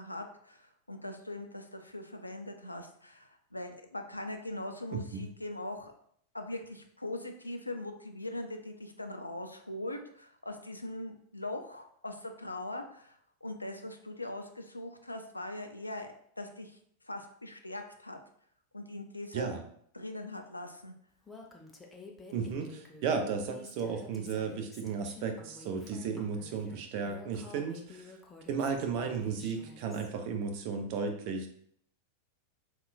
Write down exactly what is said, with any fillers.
hat und dass du eben das dafür verwendet hast. Weil man kann ja genauso Mhm. Musik eben auch a wirklich positive, motivierende, die dich dann rausholt aus diesem Loch, aus der Trauer. Und das, was du dir ausgesucht hast, war ja eher, das dich fast bestärkt hat und in Ja. diesem drinnen hat lassen. Mhm. Ja, da sagst du auch 'n sehr wichtigen Aspekt, so diese Emotionen bestärken. Ich finde, im Allgemeinen Musik kann einfach Emotionen deutlich